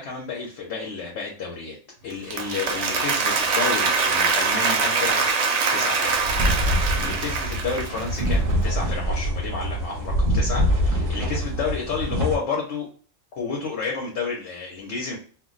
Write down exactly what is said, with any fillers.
كمان باقي الف باقي ال باقي الدوريات ال ال اللي كسبت الدوري الألماني كام فرقة؟ تسع فرق. اللي كسبت الدوري الفرنسي كام؟ تسع فرق، معرفش هُم ليه معلّق معاهم رقم تسعة. اللي كسب الدوري الإيطالي اللي هو برضه قوته قريبة من الدوري ال الإنجليزي